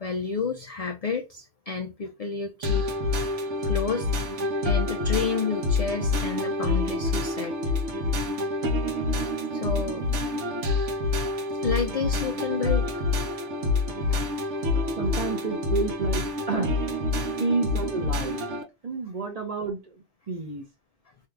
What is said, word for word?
values, habits, and people you keep close, and the dream you chase, and the boundaries you set. So, like this, you can build. Sometimes it feels like peace and light. I mean, what about peace?